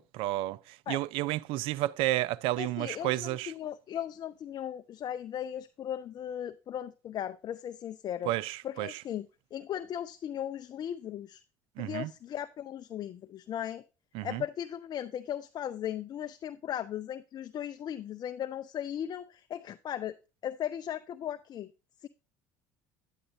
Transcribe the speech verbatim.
para o- Bem, eu, eu inclusive até, até é li assim, umas eles não coisas. tinham, eles não tinham já ideias por onde, por onde pegar, para ser sincera. Pois, Porque pois. assim, enquanto eles tinham os livros, Uhum, podiam-se guiar pelos livros, não é? A uhum. partir do momento em que eles fazem duas temporadas em que os dois livros ainda não saíram, é que repara, a série já acabou aqui. Sim,